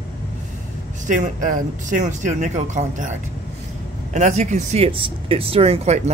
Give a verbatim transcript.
stainless, uh, stainless steel nickel contact. And as you can see, it's it's stirring quite